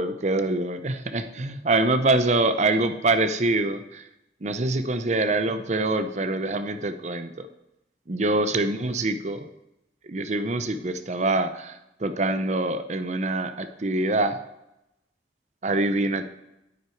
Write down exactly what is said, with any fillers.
A mí me pasó algo parecido. No sé si considerarlo peor, pero déjame te cuento. Yo soy músico, yo soy músico, estaba tocando en una actividad. Adivina